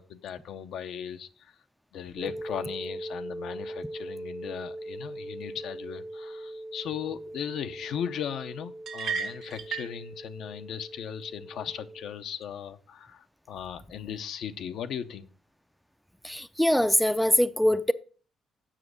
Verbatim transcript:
with the automobiles, the electronics, and the manufacturing in the you know units as well. So there is a huge uh, you know uh, manufacturing and uh, industrials infrastructures uh, uh, in this city. What do you think? Yes, there was a good